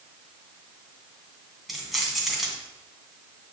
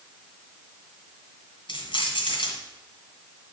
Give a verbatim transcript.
(no speech)